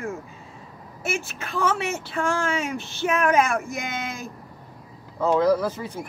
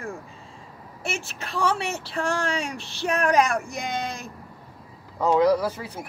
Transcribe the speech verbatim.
It's comment time. Shout out, yay. Oh, let's read some